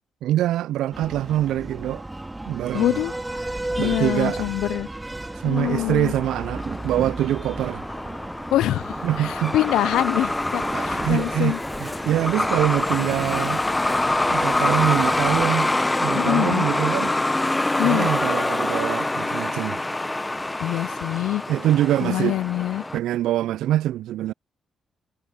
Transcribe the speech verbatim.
Enggak, berangkat langsung dari Indo ber Waduh, bertiga narasumber sama istri oh. sama anak bawa tujuh koper. Waduh, pindahan nih Kak, langsung. Ya habis kalau mau tinggal empat tahun, lima tahun, sepuluh tahun Mhm. gitu kan, Iya. lumayan kalau bawa macem-macem. Iya sih, Itu juga masih lumayan ya. pengen bawa macem-macem sebenarnya.